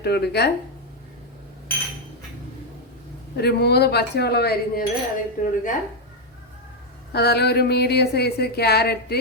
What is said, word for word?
ഇട്ട് കൊടുക്കാൻ ഒരു മൂന്ന് പച്ചമുളക് അരിഞ്ഞത് അത് ഇട്ട് കൊടുക്കാൻ. അതുപോലെ ഒരു മീഡിയം സൈസ് ക്യാരറ്റ്